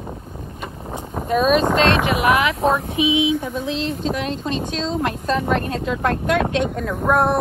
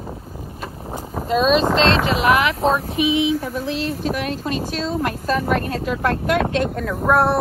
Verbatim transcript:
Thursday, July fourteenth, I believe, two thousand twenty-two. My son riding his dirt bike third day in a row.